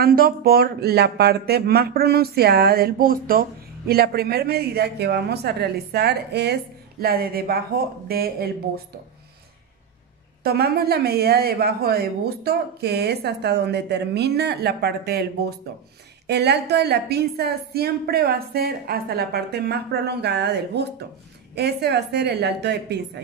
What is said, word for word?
por la parte más pronunciada del busto, y la primera medida que vamos a realizar es la de debajo del busto. Tomamos la medida de debajo del busto, que es hasta donde termina la parte del busto. El alto de la pinza siempre va a ser hasta la parte más prolongada del busto. Ese va a ser el alto de pinza.